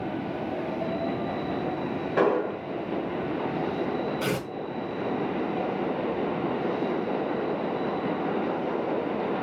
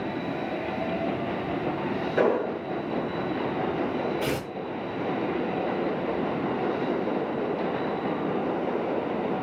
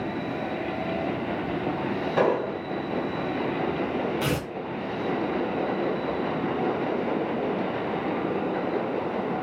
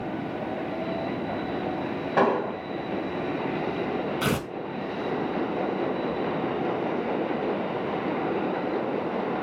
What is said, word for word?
(no speech)